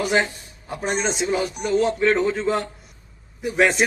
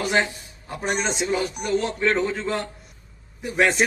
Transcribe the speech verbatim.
अपना जो civil hospital वो अपग्रेड हो जाऊगा। तो वैसे